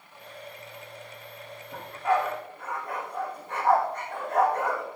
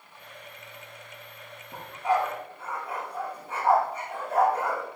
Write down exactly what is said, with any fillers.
(no speech)